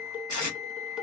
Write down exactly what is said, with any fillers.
(no speech)